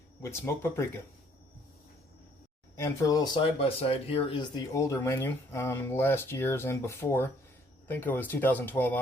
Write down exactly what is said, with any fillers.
with smoked paprika. And for a little side-by-side, here is the older menu, um, last year's and before. I think it was two thousand twelve